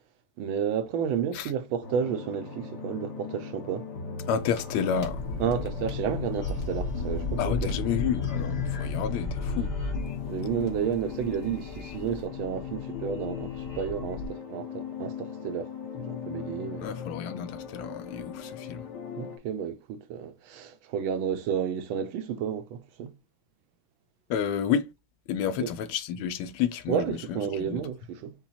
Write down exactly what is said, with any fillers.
Mais euh, après, moi j'aime bien aussi les reportages sur Netflix, c'est pas mal de reportages sympas. Interstellar. Ah, Interstellar, j'ai jamais regardé Interstellar, ça, je crois que Ah ouais, t'as jamais vu? Ah non, faut regarder, t'es fou. j'ai vu même d'ailleurs Noxag, il a dit d'ici six ans il sortira un film supérieur, d'un- supérieur à Instar, Inter- Interstellar. J'ai un peu bégayé, mais. Ouais, faut le regarder Interstellar, hein, il est ouf ce film. Ok, bah écoute, euh, je regarderai ça. Il est sur Netflix ou pas encore, tu sais? Euh, oui. Et mais en fait, en Ok. fait, je, je t'explique, moi Ouais, je me bah, tu souviens peux parce que je l'ai envoyer vu moi, trop. ouais, je suis chaud.